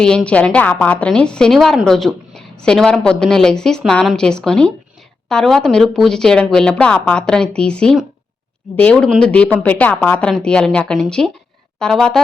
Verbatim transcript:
ఏం చేయాలంటే ఆ పాత్రని శనివారం రోజు శనివారం పొద్దున్నే లేచి స్నానం చేసుకొని తర్వాత మీరు పూజ చేయడానికి వెళ్ళినప్పుడు ఆ పాత్రని తీసి దేవుడి ముందు దీపం పెట్టి ఆ పాత్రని తీయాలండి అక్కడి నుంచి. తర్వాత